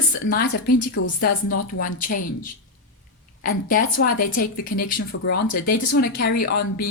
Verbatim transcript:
This Knight of Pentacles does not want change. And that's why they take the connection for granted. They just want to carry on being